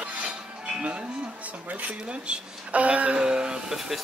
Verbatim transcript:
Madam, some bread for your lunch? Uh, you have the buffet